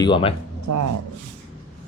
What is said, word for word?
ดีกว่าไหมใช่